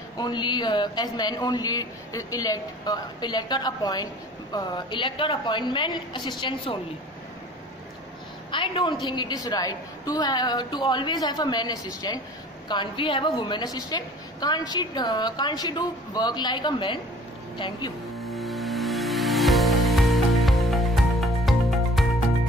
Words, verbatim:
only uh, as men only elect uh, elect or appoint uh, elect or appoint men assistants only. I don't think it is right to have to always have a man assistant. Can't we have a woman assistant? Can't she uh, can't she do work like a man? Thank you.